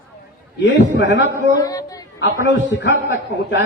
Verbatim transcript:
इस मेहनत को अपने उस शिखर तक पहुंचाया।